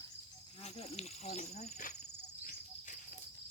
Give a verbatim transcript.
เอาเด็ดมีคนเลย